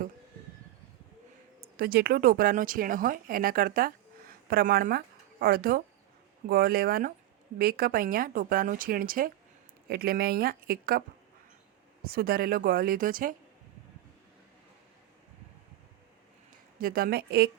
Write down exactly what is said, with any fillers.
તો જેટલો ટોપરાનો છીણ હોય એના કરતાં પ્રમાણમાં અડધો ગોળ લેવાનો. બે કપ અહીંયા ટોપરાનું છીણ છે એટલે મેં અહીંયા એક કપ સુધારેલો ગોળ લીધો છે. જો તમે એક